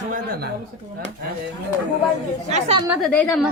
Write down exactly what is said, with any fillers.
আচ্ছা আপনাদের দেই দাম